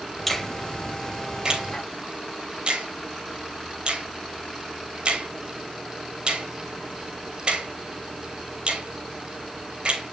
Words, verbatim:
(no speech)